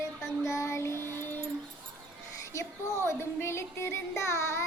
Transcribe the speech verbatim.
பங்காளி எப்போதும் விழித்திருந்தாய்.